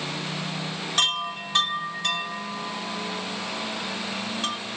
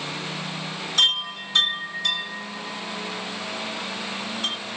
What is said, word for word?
(no speech)